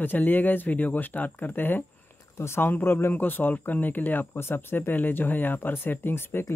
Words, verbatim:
तो चलिए guys video को स्टार्ट करते हैं। तो साउंड प्रॉब्लम को सॉल्व करने के लिए आपको सबसे पहले जो है यहाँ पर सेटिंग्स पे